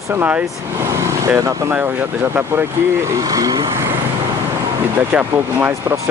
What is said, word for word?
Nacionais, é, Natanael já está por aqui e, e, e daqui a pouco mais profissionais.